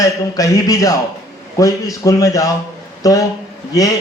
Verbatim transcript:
तुम कहीं भी जाओ, कोई भी स्कूल में जाओ तो ये